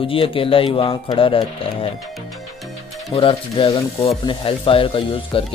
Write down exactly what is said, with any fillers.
सूजी अकेला ही वहाँ खड़ा रहता है और अर्थ ड्रैगन को अपने हेल फायर का यूज़ करके